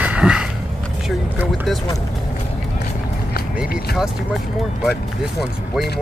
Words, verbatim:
Sure, you go with this one. Maybe it costs too much more, but this one's way more.